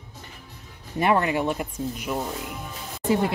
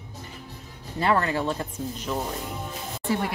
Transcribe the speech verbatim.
Now we're gonna go look at some jewelry. See if we can